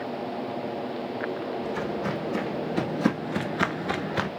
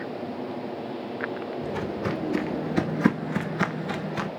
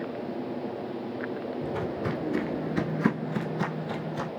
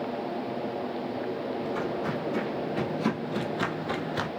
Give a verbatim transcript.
(no speech)